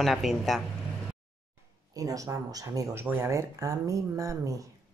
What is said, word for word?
Buena pinta. Y nos vamos, amigos. Voy a ver a mi mami.